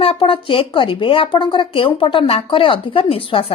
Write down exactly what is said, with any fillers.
ଆପଣ ଚେକ୍ କରିବେ ଆପଣଙ୍କର କେଉଁ ପଟ ନାକରେ ଅଧିକ ନିଶ୍ୱାସ